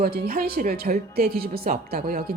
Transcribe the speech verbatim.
주어진 현실을 절대 뒤집을 수 없다고 여긴